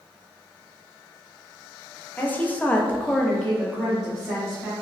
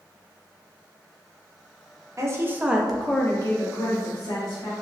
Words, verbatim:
As he saw it, the coroner gave a grunt of satisfaction.